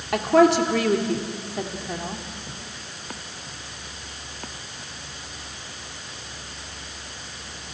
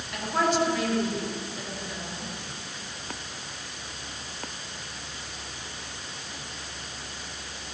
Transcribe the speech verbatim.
I quite agree with you, said the Colonel.